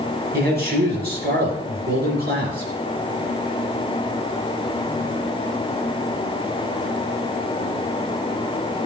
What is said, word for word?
He had shoes of scarlet with golden clasps.